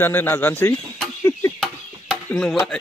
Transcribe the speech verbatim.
जानो नाजानोसै नुबाय